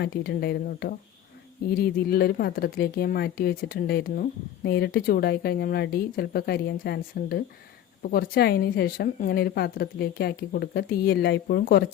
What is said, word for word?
മാറ്റിയിട്ടുണ്ടായിരുന്നു കേട്ടോ. ഈ രീതിയിലുള്ളൊരു പാത്രത്തിലേക്ക് ഞാൻ മാറ്റി വെച്ചിട്ടുണ്ടായിരുന്നു. നേരിട്ട് ചൂടായി കഴിഞ്ഞാൽ നമ്മൾ അടി ചിലപ്പോൾ കരിയാൻ ചാൻസ് ഉണ്ട്. അപ്പോൾ കുറച്ച് അതിന് ശേഷം ഇങ്ങനെ ഒരു പാത്രത്തിലേക്ക് ആക്കി കൊടുക്കുക. തീ എല്ലായ്പ്പോഴും കുറച്ച്